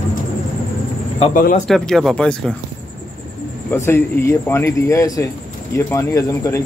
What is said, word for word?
अब अगला स्टेप क्या पापा इसका? बस ये पानी दिया है इसे, ये पानी हजम करेगी।